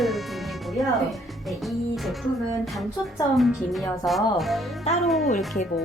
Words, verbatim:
빔이고요. 네. 네, 이 제품은 단초점 빔이어서 따로 이렇게 뭐